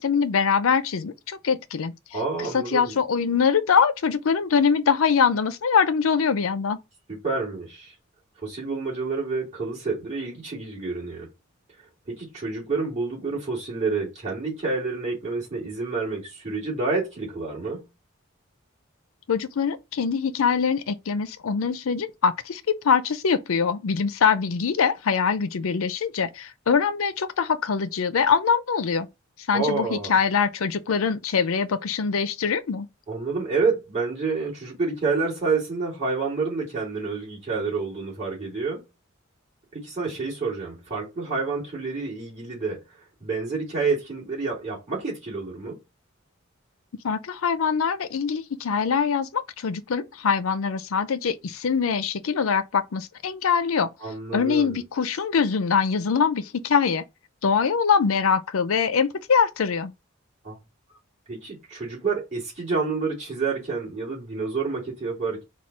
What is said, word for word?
sistemini beraber çizmek çok etkili. A! Kısa tiyatro Anladım. oyunları da çocukların dönemi daha iyi anlamasına yardımcı oluyor bir yandan. Süpermiş. Fosil bulmacaları ve kalı setleri ilgi çekici görünüyor. Peki çocukların buldukları fosilleri kendi hikâyelerine eklemesine izin vermek süreci daha etkili kılar mı? Çocukların kendi hikâyelerini eklemesi onları sürecin aktif bir parçası yapıyor. Bilimsel bilgiyle hayal gücü birleşince öğrenme çok daha kalıcı ve anlamlı oluyor. Sence bu A! hikayeler çocukların çevreye bakışını değiştiriyor mu? Anladım. Evet, bence çocuklar hikâyeler sayesinde hayvanların da kendine özgü hikâyeleri olduğunu fark ediyor. Peki sana şeyi soracağım. Farklı hayvan türleriyle ilgili de benzer hikâye etkinlikleri yap yapmak etkili olur mu? Farklı hayvanlarla ilgili hikayeler yazmak çocukların hayvanlara sadece isim ve şekil olarak bakmasını engelliyor. Örneğin bir Anladım. kuşun gözünden yazılan bir hikaye doğaya olan merakı ve empatiyi artırıyor. A Peki çocuklar eski canlıları çizerken ya da dinozor maketi yapar